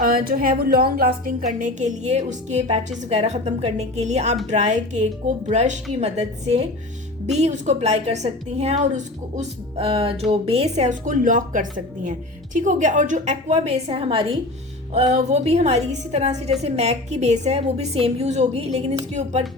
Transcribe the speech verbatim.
जो है वो लॉन्ग लास्टिंग करने के लिए, उसके पैचेस वगैरह ख़त्म करने के लिए आप ड्राई केक को ब्रश की मदद से भी उसको अप्लाई कर सकती हैं और उसको उस जो बेस है उसको लॉक कर सकती हैं। ठीक हो गया। और जो एक्वा बेस है हमारी, वो भी हमारी इसी तरह से जैसे मैक की बेस है वो भी सेम यूज़ होगी, लेकिन इसके ऊपर